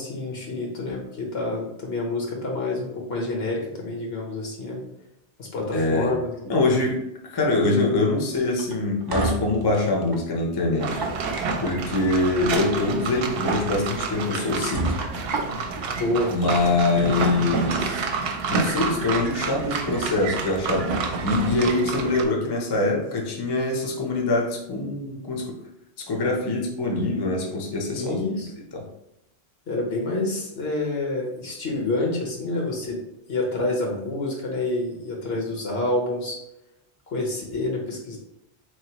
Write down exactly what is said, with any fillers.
assim, infinito, né? Porque tá, também a música tá mais, um pouco mais genérica também, digamos assim, né? As É, plataformas. não, hoje, cara, hoje eu eu não sei assim mais como baixar a música na internet, porque eu, eu usei eu bastante tempo o SoulSeek, Pô, mas não sei, isso é muito chato esse processo de achar. E, e aí você me lembrou que nessa época tinha essas comunidades com, com disco- discografia disponível, né? Você conseguia acessar os isso. músicos e tal. Era bem mais é, instigante, assim, né? Você ir atrás da música, né? Ir, ir atrás dos álbuns, conhecer, né? Pesquisar,